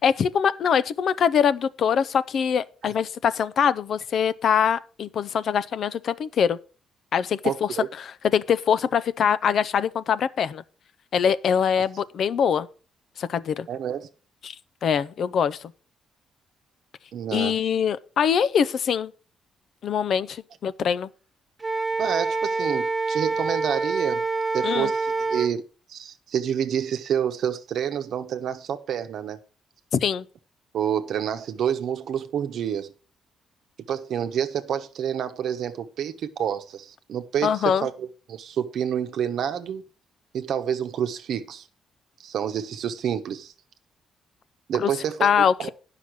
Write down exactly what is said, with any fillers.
É tipo uma, não, é tipo uma cadeira abdutora, só que ao invés de você estar sentado, você tá em posição de agachamento o tempo inteiro. Aí você tem que ter força, Ok. você tem que ter força pra ficar agachado enquanto abre a perna. Ela é, ela é bo- bem boa, essa cadeira. É mesmo? É, eu gosto. Não. E aí é isso, assim, normalmente, meu treino. Ah, tipo assim, te recomendaria se Hum, fosse se dividisse seus, seus treinos, não treinasse só perna, né? sim. Ou treinasse dois músculos por dia. Tipo assim, um dia você pode treinar, por exemplo, peito e costas. No peito você Aham. faz um supino inclinado e talvez um crucifixo. São exercícios simples. Depois Cruci... você faz Ah, ok.